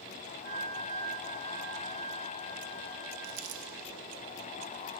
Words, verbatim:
(no speech)